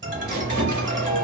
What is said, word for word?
(no speech)